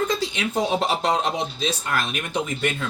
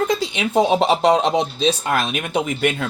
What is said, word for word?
Look at the info about, about about this island, even though we've been here